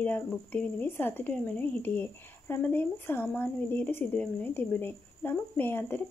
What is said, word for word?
ඉලා භුක්ති විඳිමින් සතුටු වෙමිනුයි හිටියේ. හැමදේම සාමාන්‍ය විදිහට සිදු වෙමිනුයි තිබුණේ. නමුත් මේ අතර